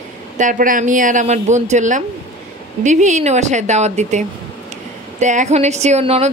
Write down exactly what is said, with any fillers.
তারপরে আমি আর আমার বোন চললাম বিভিন্ন বাসায় দাওয়াত দিতে। তো এখন এসছি ওর ননদ